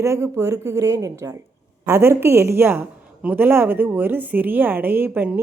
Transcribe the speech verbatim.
பிறகு பொறுக்குகிறேன் என்றாள். அதற்கு எலியா, முதலாவது ஒரு சிறிய அடையை பண்ணி